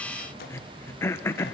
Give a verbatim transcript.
(no speech)